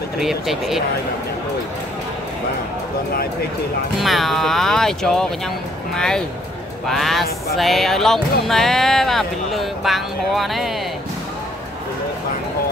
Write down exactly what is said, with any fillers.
เรียบใจไปเองmà cho cái nhau này và xe lông nè và bị lừa bằng hoa nè.